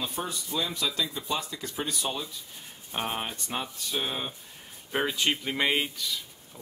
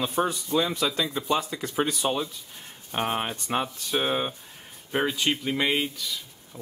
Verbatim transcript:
On the first glimpse, I think the plastic is pretty solid. Uh, it's not uh, very cheaply made.